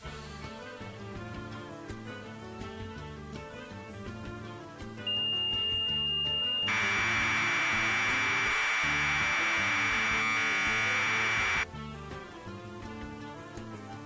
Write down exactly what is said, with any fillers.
(no speech)